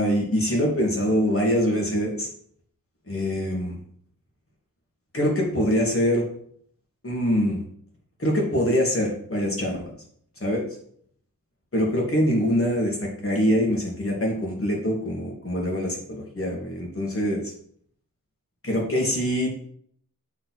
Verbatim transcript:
Y, y sí lo he pensado varias veces. eh, creo que podría ser, mm, creo que podría ser varias chambas, ¿sabes? Pero creo que ninguna destacaría y me sentiría tan completo como, como lo hago en la psicología, güey. Entonces, creo que ahí sí